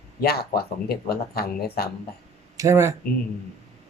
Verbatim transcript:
ยากกว่าสมเด็จวัดระฆังด้วยซ้ำไปใช่ไหมอืม